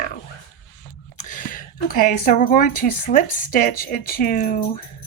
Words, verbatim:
now. Okay, so we're going to slip stitch into